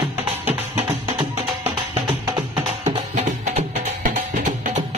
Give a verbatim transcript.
(no speech)